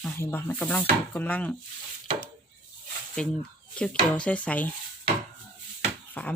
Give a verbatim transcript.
เห็นบ่มันกำลังสุกกำลังเป็นเขียวๆใสๆฝา